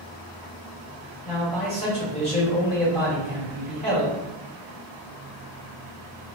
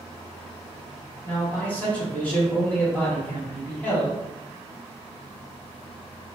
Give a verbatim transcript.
Now, by such a vision, only a body can be beheld.